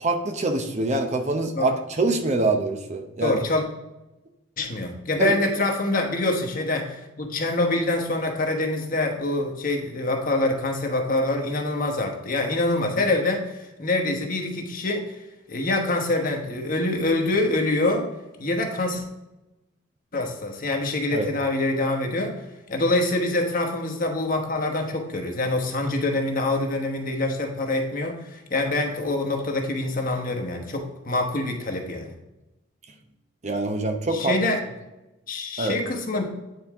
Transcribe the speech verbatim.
farklı çalıştırıyor. Yani kafanız Doğru. artık çalışmıyor daha doğrusu. Yani... Doğru, çalışmıyor. Ya benim etrafımda biliyorsun şeyden bu Çernobil'den sonra Karadeniz'de bu şey vakaları, kanser vakaları inanılmaz arttı. Yani inanılmaz. Her evde neredeyse bir iki kişi ya kanserden ölü, öldü, ölüyor ya da kanser hastası. Yani bir şekilde evet. tedavileri devam ediyor. Yani dolayısıyla biz etrafımızda bu vakalardan çok görüyoruz. Yani o sancı döneminde, ağrı döneminde ilaçlar para etmiyor. Yani ben o noktadaki bir insan anlıyorum yani. Çok makul bir talep yani. Yani hocam çok... Şeyde, şey evet. kısmı